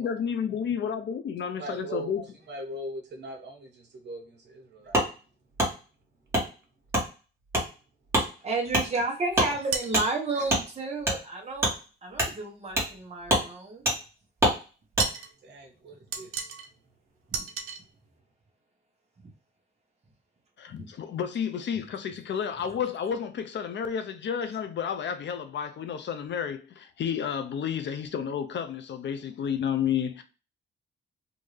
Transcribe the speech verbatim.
He doesn't even believe what I believe. You know what I mean? Like, so that's a whole. You might roll with Tanakh only just to go against the Israelites. Andrews, y'all can have it in my room too. I don't. I don't do much in my room. Dang, what is this? But see, but see, because see, Khalil, I was, I was gonna pick Son of Mary as a judge, you know, but I was like, I'd be hella biased. We know Son of Mary, he uh, believes that he's still in the old covenant, so basically, you know what I mean.